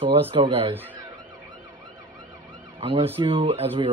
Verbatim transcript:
So let's go, guys. I'm going to see you as we